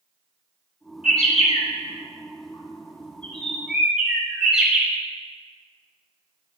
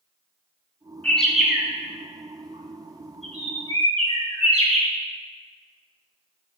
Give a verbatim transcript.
(no speech)